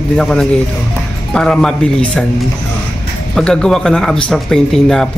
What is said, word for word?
din ako ng ganito para mabilisan. Uh, pagkagawa ka ng abstract painting na